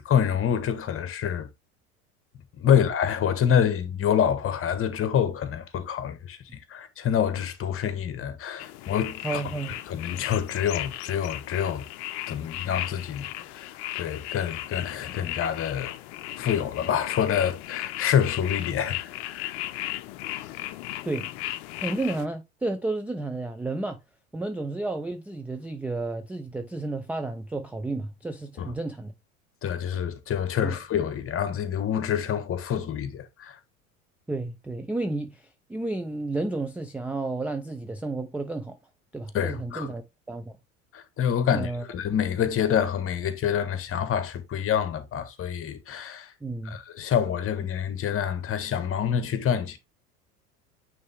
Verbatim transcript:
更融入，这可能是未来我真的有老婆孩子之后可能会考虑的事情。现在我只是独身一人，我考虑嗯嗯。可能就只有只有只有怎么让自己对更更更加的富有了吧，说的世俗一点。对，很正常的，这都是正常的呀。人嘛，我们总是要为自己的这个自己的自身的发展做考虑嘛，这是很正常的。对，就是就确实富有一点，让自己的物质生活富足一点。对对，因为你因为人总是想要让自己的生活过得更好嘛，对吧？这对，是很正常的想法。对，我感觉呃，可能每一个阶段和每一个阶段的想法是不一样的吧，所以，嗯。呃，像我这个年龄阶段，他想忙着去赚钱。